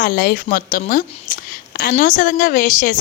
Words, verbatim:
ఆ లైఫ్ మొత్తము అనవసరంగా వేస్ట్ చేసి